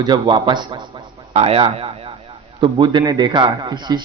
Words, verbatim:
जब वापस आया तो बुद्ध ने देखा कि